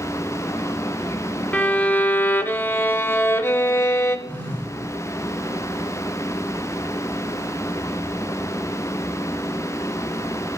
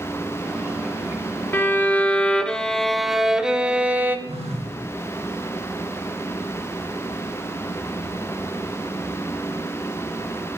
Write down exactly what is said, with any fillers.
(no speech)